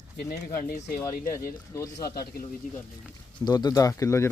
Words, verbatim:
ਜਿੰਨੇ ਵੀ ਖਾਣੀ ਸੇਵਾ ਵਾਲੀ ਲੈ ਜੇ ਦੁੱਧ ਸੱਤ ਅੱਠ ਕਿਲੋ ਵੀਰ ਜੀ ਕਰ ਲੇਗੀ ਦੁੱਧ ਦਸ ਕਿਲੋ